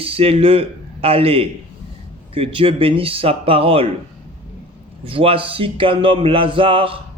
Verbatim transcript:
Laissez-le aller. Que Dieu bénisse sa parole. Voici qu'un homme Lazare